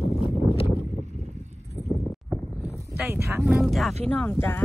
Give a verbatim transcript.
ได้ถังนึงจ้าพี่น้องจ้า